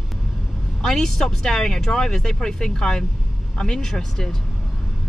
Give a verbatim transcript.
I need to stop staring at drivers. They probably think I'm I'm interested.